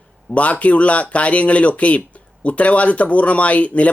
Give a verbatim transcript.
ബാക്കിയുള്ള കാര്യങ്ങളിലൊക്കെയും ഉത്തരവാദിത്തപൂർണ്ണമായി നില